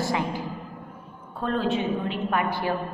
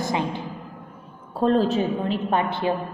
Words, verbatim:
સાઠ. ખોલો જોઈ ગણિત પાઠ્ય